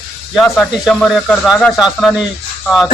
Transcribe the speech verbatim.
यासाठी शंभर एकर जागा शासनाने